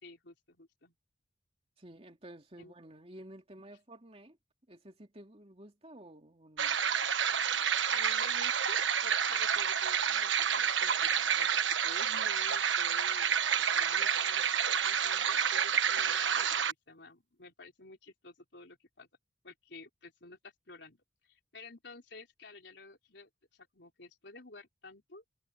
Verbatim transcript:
Sí, justo, justo. Sí, entonces, En- bueno, y en el tema de Fortnite, ¿ese sí te gu- gusta o, o no? A mí me gusta porque sobre todo como dices, como contiene ese tipo de mood, todo, la música, lo que estás diciendo, entonces a mí me gusta, me, me parece muy chistoso todo lo que pasa, porque pues uno está explorando. Pero entonces, claro, ya lo, lo- o sea, como que después de jugar tanto,